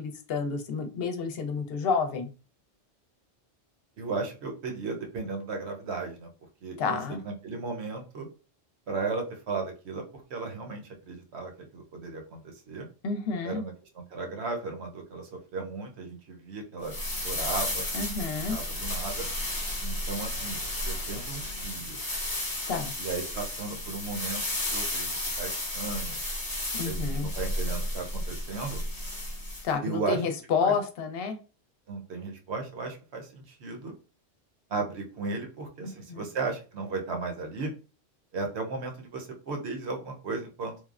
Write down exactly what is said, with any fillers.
estando assim, mesmo ele sendo muito jovem? Eu acho que eu teria, dependendo da gravidade, né, porque eu sei que Tá. naquele momento, para ela ter falado aquilo é porque ela realmente acreditava que aquilo poderia acontecer. Era Uhum. uma questão que era grave, era uma dor que ela sofria muito, a gente via que ela chorava, Uhum. ficava do nada. Então, assim, eu tendo um filho, Tá. e aí passando por um momento que eu vejo que tá estranho, que a gente não Uhum. tá entendendo o que tá acontecendo, Tá, que não eu tem acho que faz resposta, né? não tem resposta, eu acho que faz sentido abrir com ele, porque, assim, se Uhum. você acha que não vai estar mais ali, é até o momento de você poder dizer alguma coisa enquanto